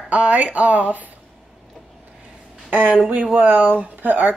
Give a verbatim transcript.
eye off, and we will put our